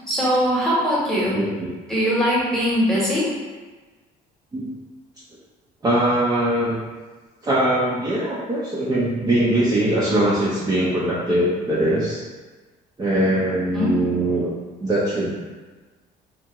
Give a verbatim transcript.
So, how about you? Do you like being busy? Um, yeah, of course. I mean, being busy as long as it's being productive, that is, Hmm? and that should